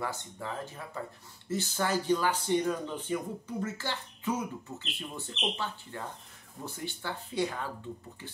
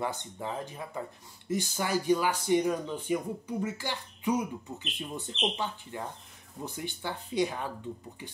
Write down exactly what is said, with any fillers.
na cidade, rapaz, e sai dilacerando assim, eu vou publicar tudo, porque se você compartilhar, você está ferrado, porque